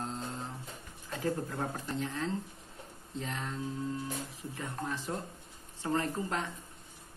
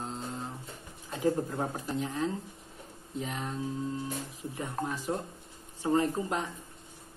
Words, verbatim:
Uh, ada beberapa pertanyaan yang sudah masuk. Assalamualaikum Pak.